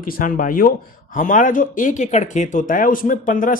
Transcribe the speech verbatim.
किसान भाइयों, हमारा जो एक एकड़ खेत होता है उसमें पंद्रह